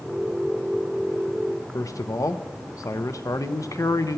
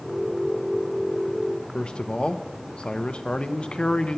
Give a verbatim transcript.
First of all, Cyrus Harding was carried in